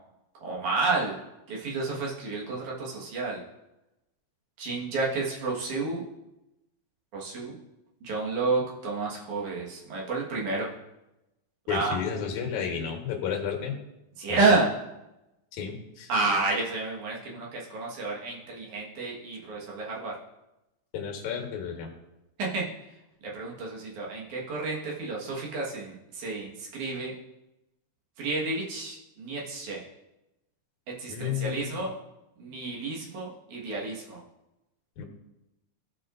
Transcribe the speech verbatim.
¿Cómo mal? ¿Qué filósofo escribió el contrato social? Jean-Jacques Rousseau, Rousseau, John Locke, Thomas Hobbes. Me voy por el primero. Coincidencia, Ah, socio, la adivinó de pura suerte. ¿sí era? Sí, Ah, yo soy muy bueno, es que uno que es conocedor e inteligente y profesor de Harvard. tener suerte, socio. Le pregunto, Susito, ¿en qué corriente filosófica se, se inscribe Friedrich Nietzsche? Mm, ¿Existencialismo, nihilismo, idealismo?